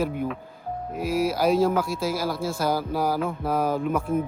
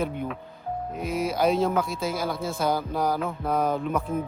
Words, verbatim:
interview, eh, ayaw niya makita yung anak niya sa na ano na lumaking